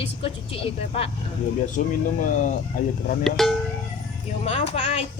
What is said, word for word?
Risiko cuci ya Pak. Ya biasa minum uh, air keran ya. Ya maaf Pak.